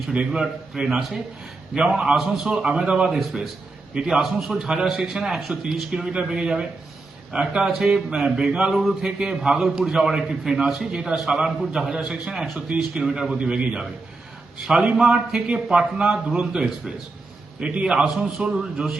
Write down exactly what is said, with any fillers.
কিছু regular train আছে, যেমন আসানসোল আহমেদাবাদ এক্সপ্রেস, এটি আসানসোল ঝাঝা সেকশনে একশো তিরিশ কিলোমিটার বেগে যাবে। একটা আছে বেঙ্গালুরু থেকে ভাগলপুর যাওয়ার একটি ট্রেন আছে, যেটা সালানপুর ঝাঝা সেকশনে একশো তিরিশ কিলোমিটার প্রতি বেগে যাবে। শালিমার থেকে পাটনা দুরন্ত এক্সপ্রেস, এটি আসানসোল যোশী